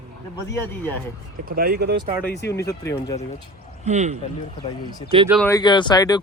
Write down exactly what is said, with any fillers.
ਤੇ ਵਧੀਆ ਚੀਜ਼ ਆ ਇਹ। ਤੇ ਖਦਾਈ ਕਦੋਂ ਸਟਾਰਟ ਹੋਈ ਸੀ? ਉੱਨੀ ਸੌ ਤਰਵੰਜਾ ਦੇ ਵਿੱਚ ਹੂੰ ਪਹਿਲੀ ਵਾਰ ਖਦਾਈ ਹੋਈ ਸੀ। ਤੇ ਜਦੋਂ ਇੱਕ ਸਾਈਡ